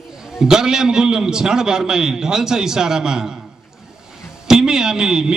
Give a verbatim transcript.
गर्ल्याम गुल्लुम क्षण भरमै ढल्छ इशारामा तिमी हामी